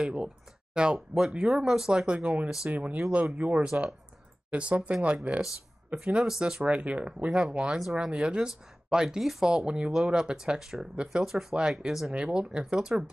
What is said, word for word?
disabled. Now, what you're most likely going to see when you load yours up is something like this. If you notice this right here, we have lines around the edges. By default, when you load up a texture, the filter flag is enabled, and filter